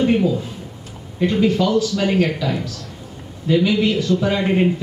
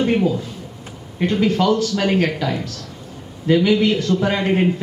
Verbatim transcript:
be more. It will be foul smelling at times. They may be super added in